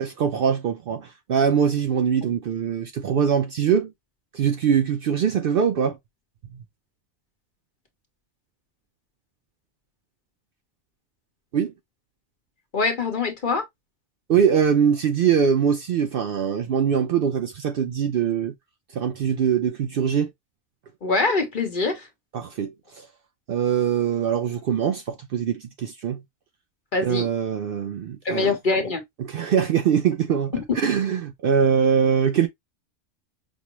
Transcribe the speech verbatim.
Je comprends, je comprends. Bah, moi aussi, je m'ennuie, donc euh, je te propose un petit jeu. Petit jeu de cu- culture G, ça te va ou pas? Oui? Ouais, pardon, et toi? Oui, euh, j'ai dit, euh, moi aussi, enfin, je m'ennuie un peu, donc est-ce que ça te dit de faire un petit jeu de, de culture G? Ouais, avec plaisir. Parfait. Euh, alors, je commence par te poser des petites questions. Vas-y, Euh, le meilleur alors, gagne. exactement. Euh, quel